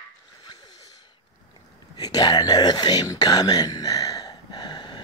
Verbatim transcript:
You got another theme coming.